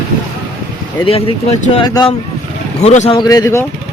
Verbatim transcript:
এদিকে দেখতে পাচ্ছ একদম ঘরোয়া সামগ্রী, এদিকে